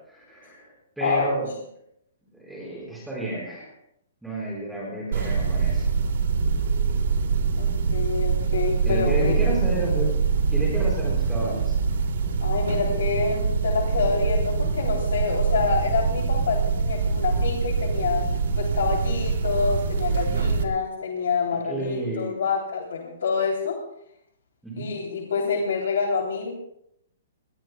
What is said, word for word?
Ah, Pero pues, eh, está bien, no hay, dirá, no hay problema con eso. ok, ok, ¿Y de pero qué, de qué pues, restaurante, y de qué restaurante buscabas? ay, mira que te la quedo viendo porque no sé, o sea, era mi papá el que tenía como una finca y tenía pues caballitos, tenía gallinas, tenía marranitos, Qué vacas, bueno, todo esto. Ujú. Y, y pues él me regaló a mí,